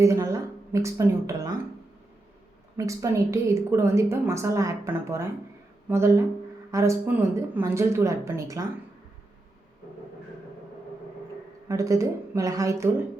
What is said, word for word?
இது நல்லா மிக்ஸ் பண்ணி விட்டுறலாம். மிக்ஸ் பண்ணிவிட்டு இது கூட வந்து இப்போ மசாலா ஆட் பண்ண போகிறேன். முதல்ல அரை ஸ்பூன் வந்து மஞ்சள் தூள் ஆட் பண்ணிக்கலாம். அடுத்தது மிளகாய்த்தூள்,